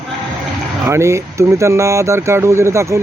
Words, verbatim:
आणि तुम्ही त्यांना आधार कार्ड वगैरे दाखवलं